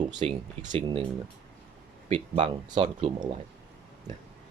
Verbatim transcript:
ถูกสิ่งอีกสิ่งหนึ่งปิดบังซ่อนคลุมเอาไว้นะ